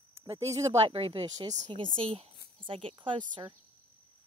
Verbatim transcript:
But these are the blackberry bushes. You can see as I get closer,